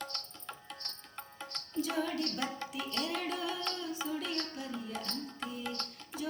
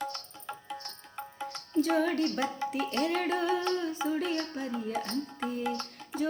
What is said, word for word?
ಜೋಡಿ ಬತ್ತಿ ಎರಡು ಸುಡಿಯ ಪರಿಯ ಅಂತೆ